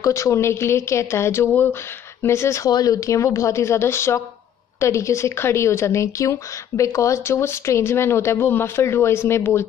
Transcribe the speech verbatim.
को छोड़ने के लिए कहता है, जो वो मिसेस हॉल होती हैं वो बहुत ही ज़्यादा शॉक तरीके से खड़ी हो जाते हैं। क्यों? बिकॉज जो वो स्ट्रेंज मैन होता है वो मफल्ड वॉइस में बोलता